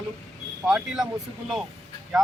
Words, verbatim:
పార్టీల ముసుగులో